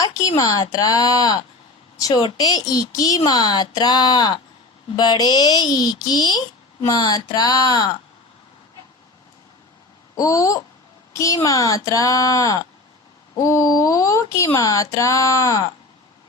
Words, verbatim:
की मात्रा, छोटे ई की मात्रा, बड़े ई की मात्रा। ऊ की मात्रा, ऊ की मात्रा।